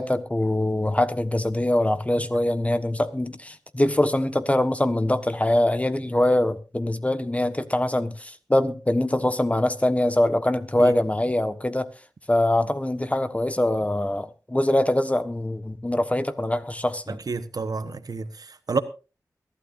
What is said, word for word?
حياتك وحياتك الجسدية والعقلية شوية، إن هي تمس- تديك فرصة إن أنت تهرب مثلا من ضغط الحياة. هي دي الهواية بالنسبة لي، إن هي تفتح مثلا باب إن أنت تتواصل مع ناس تانية، سواء لو كانت هواية مم. جماعية أو كده. فأعتقد إن دي حاجة كويسة، جزء لا يتجزأ من من رفاهيتك ونجاحك الشخصي. أكيد طبعا أكيد. أنا